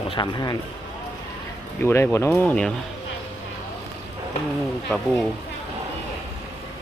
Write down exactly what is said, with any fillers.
สองสามห้านอยู่ได้บ่เนาะเนี่ยปลาบู